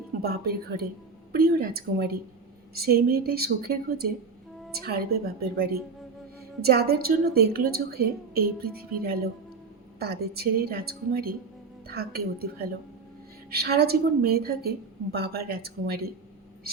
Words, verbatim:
বাপের ঘরে প্রিয় রাজকুমারী, সেই মেয়েটাই সুখের খোঁজে ছাড়বে বাপের বাড়ি। যাদের জন্য দেখলো চোখে এই পৃথিবীর আলো, তাদের ছেড়েই রাজকুমারী থাকে অতি ভালো। সারা জীবন মেয়ে থাকে বাবার রাজকুমারী।